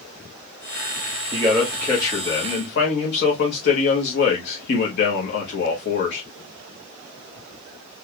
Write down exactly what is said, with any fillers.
He got up to catch her then, and finding himself unsteady on his legs, he went down onto all fours.